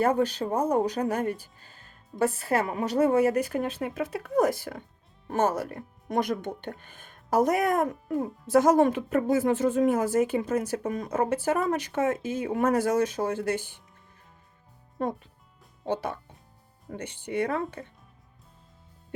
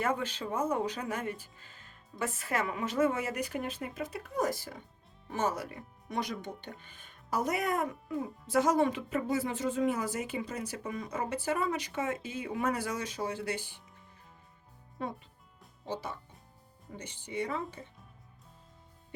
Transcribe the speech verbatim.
Я вишивала вже навіть без схеми. Можливо, я десь, звісно, і провтикалася, мало лі, може бути. Але ну, загалом тут приблизно зрозуміло, за яким принципом робиться рамочка, і у мене залишилось десь, ну, отак, десь цієї рамки.